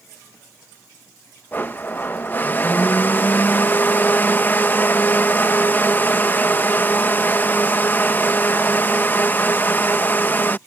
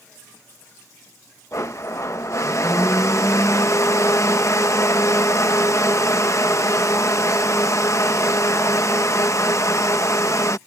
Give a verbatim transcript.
(no speech)